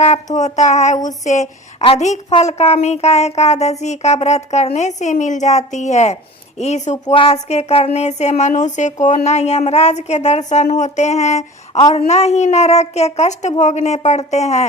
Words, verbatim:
प्राप्त होता है उससे अधिक फल कामिका एकादशी का व्रत करने से मिल जाती है। इस उपवास के करने से मनुष्य को न यमराज के दर्शन होते हैं और न ही नरक के कष्ट भोगने पड़ते हैं।